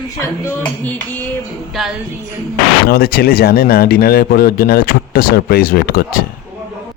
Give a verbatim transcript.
আমাদের ছেলে জানে না ডিনারের পরে ওর জন্য একটা ছোট্ট সারপ্রাইজ ওয়েট করছে।